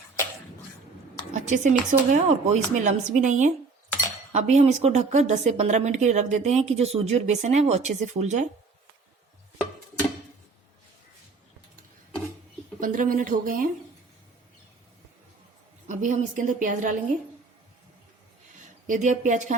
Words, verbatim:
अच्छे से मिक्स हो गया और कोई इसमें लम्स भी नहीं है। अभी हम इसको ढककर दस से पंद्रह मिनट के लिए रख देते हैं कि जो सूजी और बेसन है वो अच्छे से फूल जाए। पंद्रह मिनट हो गए हैं। अभी हम इसके अंदर प्याज डालेंगे। यदि आप प्याज खाना